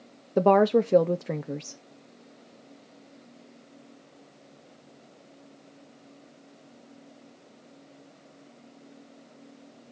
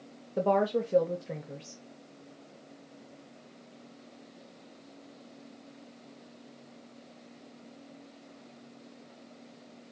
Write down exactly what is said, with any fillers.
The bars were filled with drinkers.